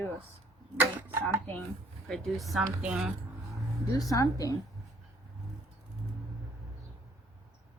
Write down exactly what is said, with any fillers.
make something, produce something, do something.